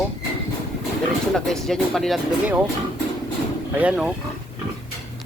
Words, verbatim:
Diretso na guys, dyan yung kanilang dumi oh. Ayan oh.